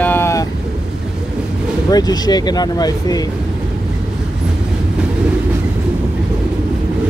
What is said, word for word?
Uh, the bridge is shaking under my feet.